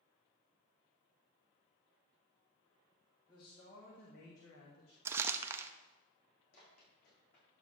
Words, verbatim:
The star, the nature, and the child.